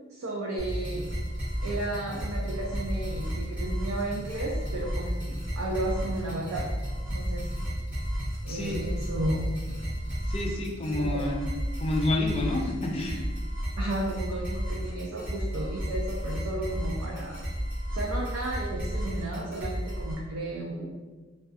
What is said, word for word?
sobre, era una aplicación de, que te enseñaba inglés, pero con, hablabas con un avatar. Entonces, sí. Eh, eso... Sí, sí, como, como en Duolingo, ¿no? Ajá, como Duolingo que tiene eso justo, hice eso, pero solo como para, o sea, no nada de ejercicio ni nada, solamente como que creé un